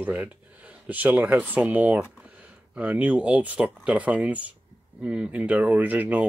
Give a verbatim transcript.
overhead. The seller had some more uh, new old stock telephones um, in their original